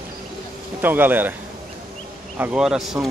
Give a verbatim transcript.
Então, galera, agora são